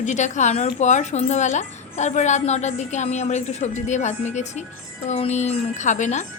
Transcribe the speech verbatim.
সবজিটা খাওয়ানোর পর সন্ধ্যাবেলা, তারপর রাত নটার দিকে আমি আবার একটু সবজি দিয়ে ভাত মেখেছি, তো উনি খাবে না,